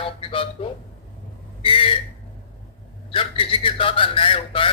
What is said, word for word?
अपनी बात को कि जब किसी के साथ अन्याय होता है